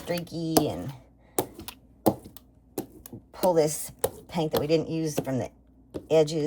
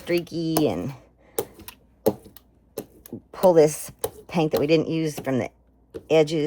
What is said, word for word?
streaky and pull this paint that we didn't use from the edges.